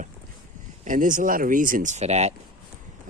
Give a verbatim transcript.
And there's a lot of reasons for that.